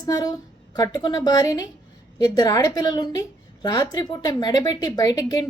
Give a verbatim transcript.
చేస్తున్నారు? కట్టుకున్న భార్యని ఇద్దరు ఆడపిల్లలుండి రాత్రిపూట మెడబెట్టి బయటకు గెంటి